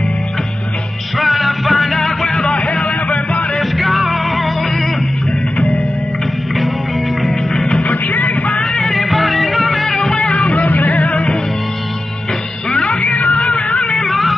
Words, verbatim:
trying to find out where the hell everybody's gone. I can't find anybody no matter where I'm looking. Looking all around me, my